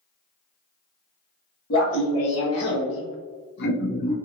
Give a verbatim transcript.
Lucky me, I'm hungry.